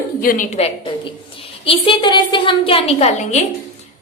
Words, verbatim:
Unit vector की। इसी तरह से हम क्या निकालेंगे,